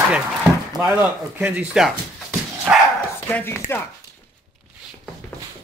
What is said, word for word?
Okay, Mila or Kenzie, stop. Kenzie, stop.